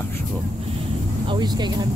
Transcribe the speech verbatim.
So. Are we just going home?